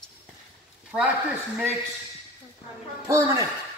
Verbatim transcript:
Practice makes permanent.